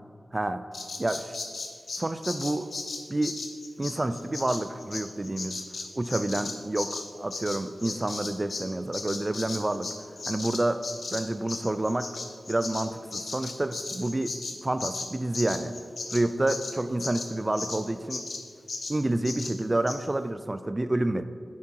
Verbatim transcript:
He. Ya sonuçta bu bir insanüstü bir varlık. Ruyuk dediğimiz. Uçabilen, yok atıyorum insanları defterine yazarak öldürebilen bir varlık. Hani burada bence bunu sorgulamak biraz mantıksız. Sonuçta bu bir fantastik bir dizi yani. Ruyuk da çok insanüstü bir varlık olduğu için İngilizceyi bir şekilde öğrenmiş olabilir sonuçta. Bir ölüm metni.